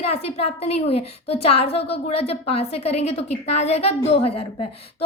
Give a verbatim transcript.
राशि प्राप्त नहीं हुई है। तो चार सौ का गुणा जब पाँच से करेंगे तो कितना आ जाएगा, दो हज़ार रुपये। तो